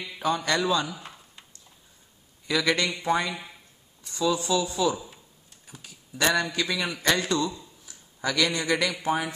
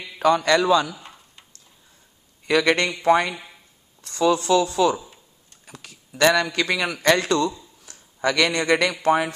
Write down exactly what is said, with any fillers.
on L one, you are getting zero point four four four. Then I am keeping on L two, again you are getting zero point